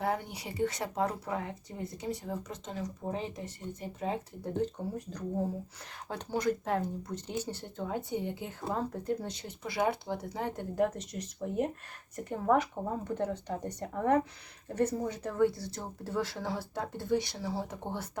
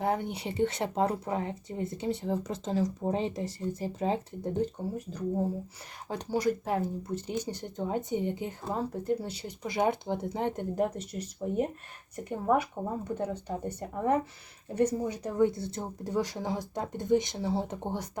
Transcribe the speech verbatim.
певних якихось пару проєктів, з якимось ви просто не впораєтеся, і цей проєкт віддадуть комусь другому. От можуть певні бути різні ситуації, в яких вам потрібно щось пожертвувати, знаєте, віддати щось своє, з яким важко вам буде розстатися. Але ви зможете вийти з цього підвищеного, підвищеного такого стану,